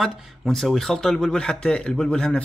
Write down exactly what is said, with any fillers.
ونسوي خلطة البلبل حتى البلبل هم نفس